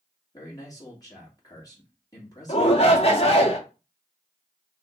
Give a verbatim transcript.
Very nice old chap, Carson. Impressive.